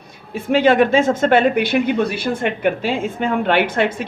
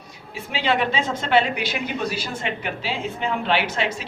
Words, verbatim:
इसमें क्या करते हैं, सबसे पहले पेशेंट की पोजीशन सेट करते हैं। इसमें हम राइट साइड से